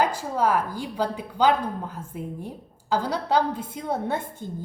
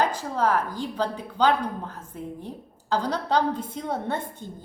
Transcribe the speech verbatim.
Бачила її в антикварному магазині, а вона там висіла на стіні.